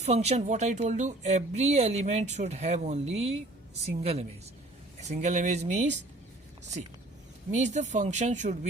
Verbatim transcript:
function, what I told you, every element should have only single image. A single image means, see, means the function should be